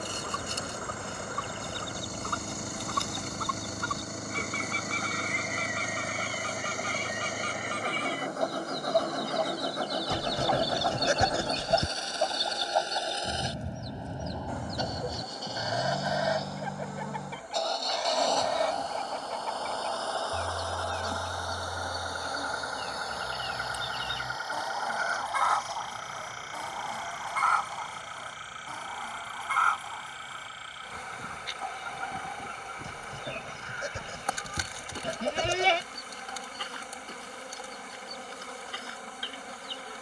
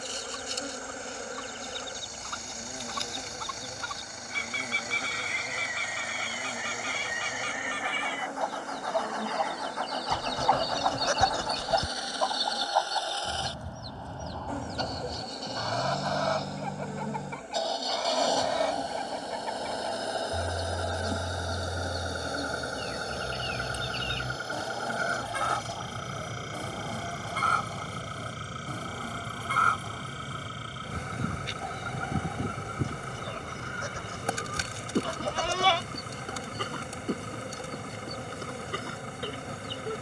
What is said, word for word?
(no speech)